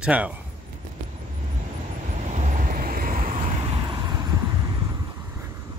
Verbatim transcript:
Town.